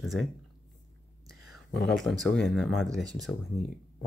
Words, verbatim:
زين. والغلطة مسويها إن ما أدري ليش مسوي هني